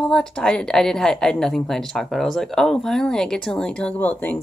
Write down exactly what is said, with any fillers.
A lot to I, I didn't have, I had nothing planned to talk about. I was like, oh, finally I get to like talk about things.